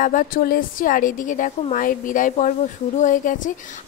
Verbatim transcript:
আবার চলে এসেছি। আর এদিকে দেখো মায়ের বিদায় পর্ব শুরু হয়ে গেছে।